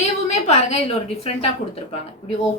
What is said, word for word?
இதுவுமே பாருங்க இதுல ஒரு டிஃப்ரெண்டா கொடுத்துருப்பாங்க. இப்படி